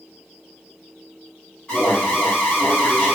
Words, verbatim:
(no speech)